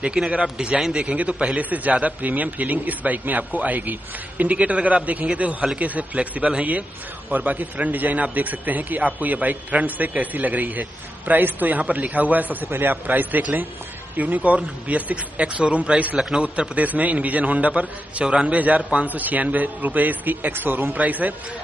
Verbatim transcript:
लेकिन अगर आप डिजाइन देखेंगे तो पहले से ज्यादा प्रीमियम फीलिंग इस बाइक में आपको आएगी। इंडिकेटर अगर आप देखेंगे तो हल्के से फ्लेक्सिबल है ये, और बाकी फ्रंट डिजाइन आप देख सकते हैं कि आपको ये बाइक फ्रंट से कैसी लग रही है। प्राइस तो यहाँ पर लिखा हुआ है, सबसे पहले आप प्राइस देख लें। Unicorn B S six ex showroom price Lucknow Uttar Pradesh में इनविजन होंडा पर चौरानवे हजार पाँच सौ छियानवे रूपये इसकी एक्स शोरूम प्राइस है।